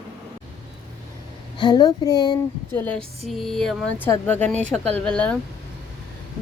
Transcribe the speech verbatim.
Hello friend, চলে আসছি আমার ছাদ বাগানে সকালবেলা।